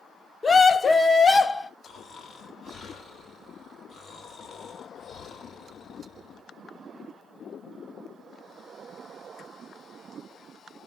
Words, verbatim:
(no speech)